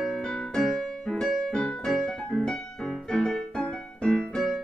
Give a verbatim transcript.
(no speech)